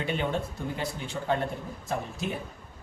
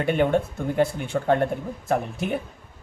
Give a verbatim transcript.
भेटेल एवढंच, तुम्ही काय स्क्रीनशॉट काढला तरी चालेल. ठीक आहे.